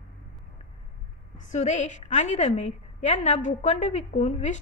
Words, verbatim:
सुरेश आणि रमेश यांना भूखंड विकून वीस